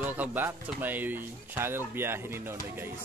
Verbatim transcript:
Welcome back to my channel, Biyahe ni Nonoy guys.